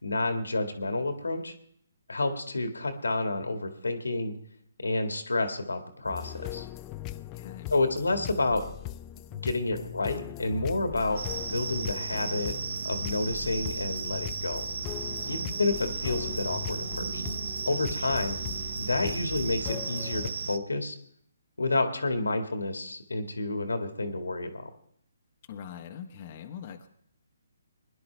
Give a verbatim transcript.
non judgmental approach helps to cut down on overthinking and stress about the process. Okay. So it's less about getting it right and more about building the habit of noticing and letting go, even if it feels a bit awkward at first. Over time, that usually makes it easier to focus without turning mindfulness into another thing to worry about. Right. Okay. Well, that